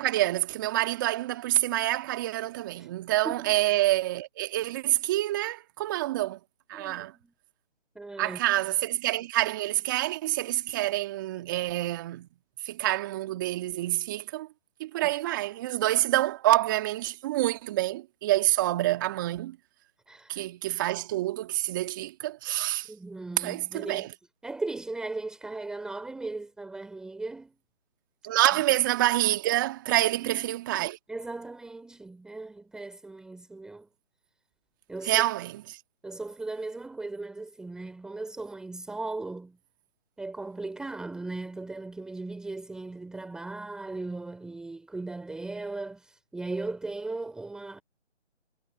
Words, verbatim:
aquarianas, que meu marido ainda por cima é aquariano também. Então, é, eles que, né, comandam a, a casa. Se eles querem carinho, eles querem. Se eles querem é, ficar no mundo deles, eles ficam. E por aí vai. E os dois se dão, obviamente, muito bem. E aí sobra a mãe, que, que faz tudo, que se dedica. Uhum. Mas tudo bem. É triste, né? A gente carrega nove meses na barriga. Nove meses na barriga pra ele preferir o pai. Exatamente. É péssimo isso, viu? Eu Realmente. Sofro, eu sofro da mesma coisa, mas assim, né? Como eu sou mãe solo, é complicado, né? Tô tendo que me dividir, assim, entre trabalho e cuidar dela. E aí eu tenho uma